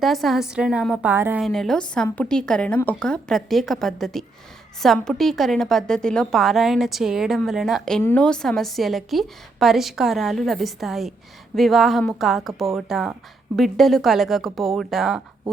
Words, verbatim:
లలితా సహస్రనామ పారాయణలో సంపుటీకరణం ఒక ప్రత్యేక పద్ధతి. సంపుటీకరణ పద్ధతిలో పారాయణ చేయడం వలన ఎన్నో సమస్యలకి పరిష్కారాలు లభిస్తాయి. వివాహము కాకపోవట, బిడ్డలు కలగకపోవట,